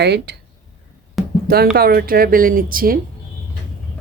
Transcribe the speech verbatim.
Right তো আমি পাউরুটিটা বেলে নিচ্ছি।